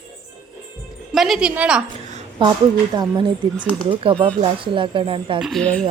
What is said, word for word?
ಬನ್ನಿ ತಿನ್ನೋಣ. ಪಾಪುಗೀತ ಅಮ್ಮನೇ ತಿನ್ಸಿದ್ರು. ಕಬಾಬ್ ಲಾಸ್ಟಲ್ಲಿ ಹಾಕೋಣ ಅಂತ ಹಾಕ್ತಿರೋ